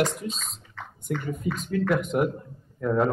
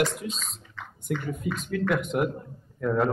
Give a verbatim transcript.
L'astuce, c'est que je fixe une personne. Euh, alors